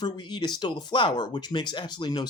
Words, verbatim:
fruit we eat is still the flower, which makes absolutely no